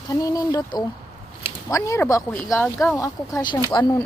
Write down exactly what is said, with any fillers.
Kaninindot oh. Mo niya ra ba ako igagaw? Ako ka siyang anon